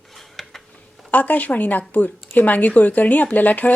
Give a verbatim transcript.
आकाशवाणी नागपूर. हेमांगी कुलकर्णी आपल्याला ठळक